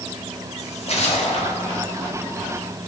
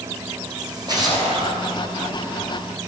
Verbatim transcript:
(no speech)